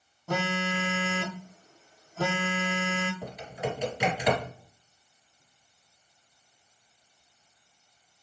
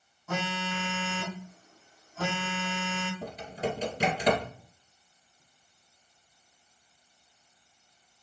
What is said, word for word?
(no speech)